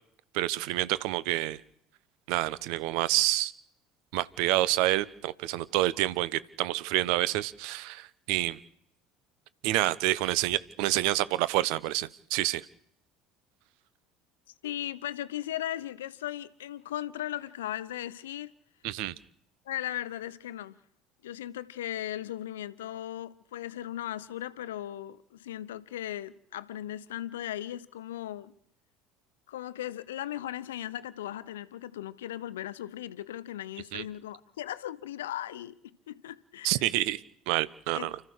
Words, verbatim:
pero el sufrimiento es como que, nada, nos tiene como más, más pegados a él. Estamos pensando todo el tiempo en que estamos sufriendo a veces. Y, y nada, te deja una enseña- una enseñanza por la fuerza, me parece. Sí, sí. Sí, pues yo quisiera decir que estoy en contra de lo que acabas de decir, Ujú. pero la verdad es que no. Yo siento que el sufrimiento puede ser una basura, pero siento que aprendes tanto de ahí, es como, como que es la mejor enseñanza que tú vas a tener porque tú no quieres volver a sufrir. Yo creo que nadie está Ujú. diciendo como, quiero sufrir hoy. Sí, mal. No, no, no.